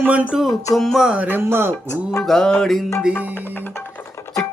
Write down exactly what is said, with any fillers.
మంటూ కొమ్మ రెమ్మ ఊగాడింది.